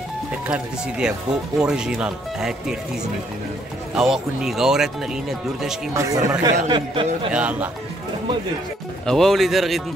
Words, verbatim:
Kan desidea bu orijinal هاتي اختيزني او كوني غورات نغينا الدور داش كيما تصرمر خير يلا هو وليدار غيد